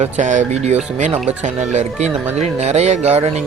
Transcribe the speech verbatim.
வீடியோஸுமே நம்ம சேனலில் இருக்குது. இந்த மாதிரி நிறைய கார்டனிங்